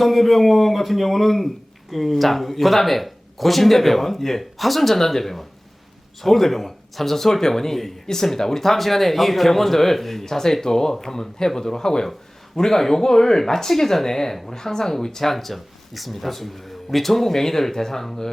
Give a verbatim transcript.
고신대병원 같은 경우는 그 자, 예. 그다음에 고신대병원, 예. 화순전남대병원, 서울대병원, 삼성 서울병원이 예, 예. 있습니다. 우리 다음 시간에 다음 이 병원들 예, 예. 자세히 또 한번 해보도록 하고요. 우리가 요걸 마치기 전에 우리 항상 제한점 있습니다. 그렇습니다. 예. 우리 전국 명의들 대상을